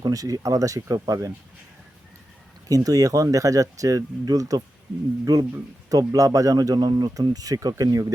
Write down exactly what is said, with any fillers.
কোনো আলাদা শিক্ষক পাবেন। কিন্তু এখন দেখা যাচ্ছে ডুল তবলা বাজানোর জন্য নতুন শিক্ষককে নিয়োগ